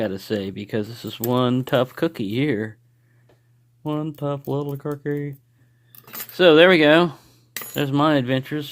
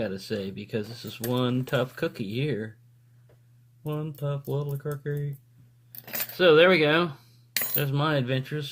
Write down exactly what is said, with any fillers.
gotta say, because this is one tough cookie here. One tough little cookie. So there we go. There's my adventures.